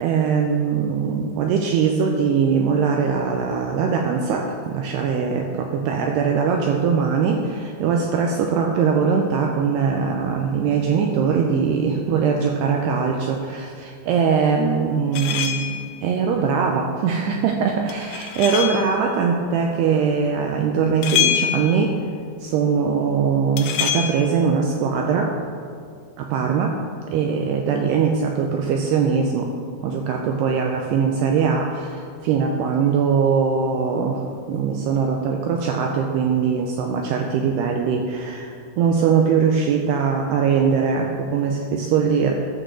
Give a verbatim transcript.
ehm, ho deciso di mollare la, la, la danza, lasciare proprio perdere dall'oggi al domani, e ho espresso proprio la volontà con eh, i miei genitori di voler giocare a calcio. E, e ero brava, ero brava, tant'è che intorno ai sedici anni sono stata presa in una squadra a Parma e da lì è iniziato il professionismo. Ho giocato poi alla fine in Serie A fino a quando non mi sono rotta il crociato e quindi insomma a certi livelli non sono più riuscita a rendere, ecco, come si suol dire.